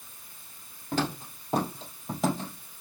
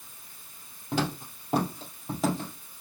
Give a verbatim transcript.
(no speech)